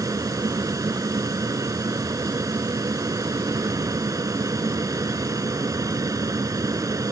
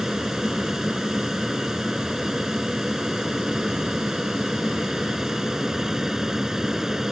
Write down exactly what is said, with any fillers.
(no speech)